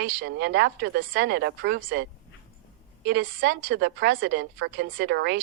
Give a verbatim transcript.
and after the Senate approves it, it is sent to the President for consideration.